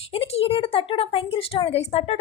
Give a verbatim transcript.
എനിക്ക് ഈയിടെയായിട്ട് തട്ടോടാൻ ഭയങ്കര ഇഷ്ടമാണ് ഗൈസ്. തട്ടോട്ട